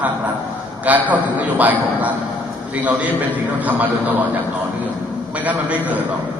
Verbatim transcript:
ภาครัฐการเข้าถึงนโยบายของรัฐสิ่งเหล่านี้เป็นสิ่งที่เราทำมาโดยตลอดอย่างต่อเนื่องไม่งั้นมันไม่เกิดหรอก